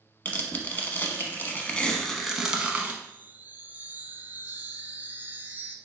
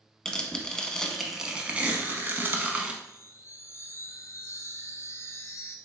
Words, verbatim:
(no speech)